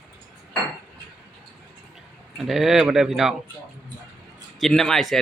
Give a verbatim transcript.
มาเด้อมาเด้อพี่น้องกินน้ำไอเสร็จ